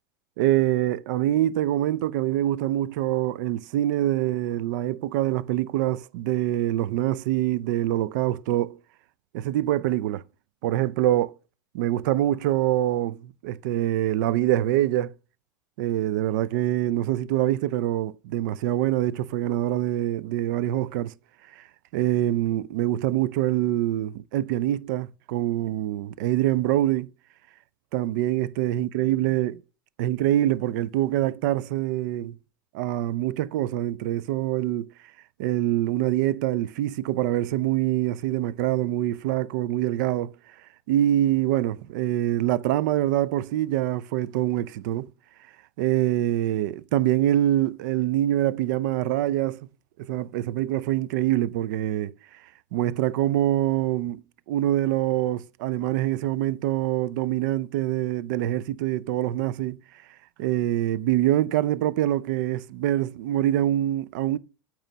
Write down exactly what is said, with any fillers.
Eh, a mí te comento que a mí me gusta mucho el cine de la época de las películas de los nazis, del Holocausto, ese tipo de películas. Por ejemplo, me gusta mucho este, La vida es bella. Eh, de verdad que no sé si tú la viste, pero demasiado buena. De hecho, fue ganadora de, de varios Oscars. Em, me gusta mucho el, el pianista con Adrian Brody. También este, es increíble, es increíble porque él tuvo que adaptarse a muchas cosas, entre eso el, el- una dieta, el físico para verse muy así demacrado, muy flaco, muy delgado. Y bueno, eh, la trama de verdad por sí ya fue todo un éxito, ¿no? Eh, también el, el niño de la pijama a rayas, esa, esa película fue increíble porque muestra cómo uno de los alemanes en ese momento dominante de- del ejército y de todos los nazis eh, vivió en carne propia lo que es ver morir a un, a un